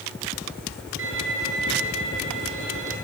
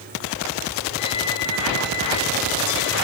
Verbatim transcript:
(no speech)